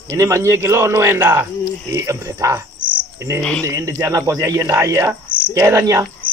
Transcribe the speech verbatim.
Ini manyie kilo no enda. I empeta. Ini ini ini jana ko sia yenda ya. Kedanya.